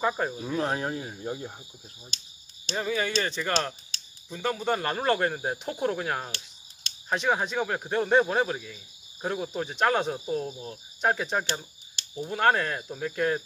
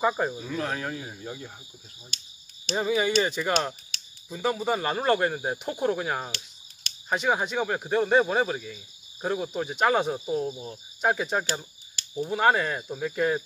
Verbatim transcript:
깎아요. 음, 아니 아니 여기 할 거 계속 하지. 왜냐면 그냥 이게 제가 분단분단 나누려고 했는데 토크로 그냥 한 시간 한 시간 그냥 그대로 내보내버리게. 그리고 또 이제 잘라서 또 뭐 짧게 짧게 한 오 분 안에 또 몇 개